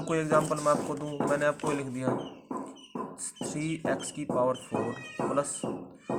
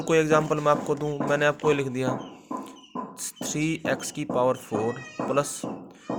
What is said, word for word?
कोई एग्जांपल मैं आपको दूं, मैंने आपको लिख दिया थ्री एक्स की पावर फोर प्लस